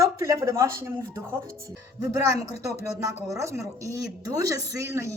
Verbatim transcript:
Картопля по-домашньому в духовці. Вибираємо картоплю однакового розміру і дуже сильно її